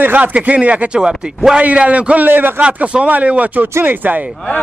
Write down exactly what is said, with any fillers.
qaadka Kenya ka jawaabtay waxay yiraahdeen kulleeyba qaadka Soomaaliya waa joojinaysaa